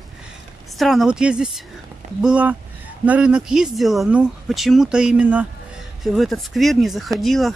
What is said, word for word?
Странно, вот я здесь была, на рынок ездила, но почему-то именно в этот сквер не заходила